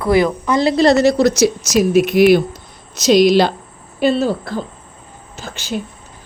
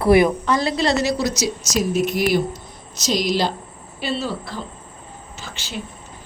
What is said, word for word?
ക്കുകയോ അല്ലെങ്കിൽ അതിനെക്കുറിച്ച് ചിന്തിക്കുകയോ ചെയ്യില്ല എന്ന് വെക്കാം. പക്ഷേ